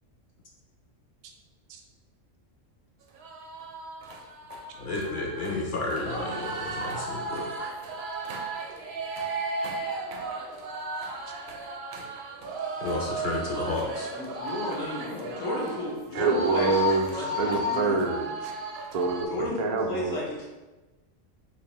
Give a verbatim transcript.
They, they, they need fire money. He wants to trade to the Hawks. Jordan plays, they're the third. So he can have